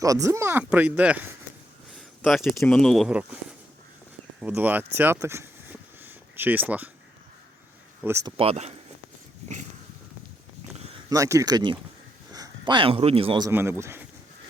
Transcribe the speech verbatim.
От зима прийде так, як і минулого року. В двадцятих числах листопада. На кілька днів. Маємо в грудні знову зими не буде.